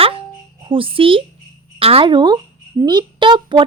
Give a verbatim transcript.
সূচী আৰু নৃত্য